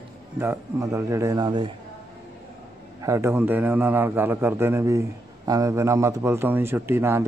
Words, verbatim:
मतलब ਜਿਹੜੇ ਇਹਨਾਂ ਦੇ ਹੈੱਡ ਹੁੰਦੇ ਨੇ ਉਹਨਾਂ ਨਾਲ ਗੱਲ ਕਰਦੇ ਨੇ ਵੀ ਐਵੇਂ ਬਿਨਾਂ ਮਤਲਬ ਤੋਂ ਵੀ ਛੁੱਟੀ ਨਾ